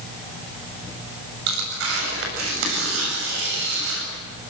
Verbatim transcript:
(no speech)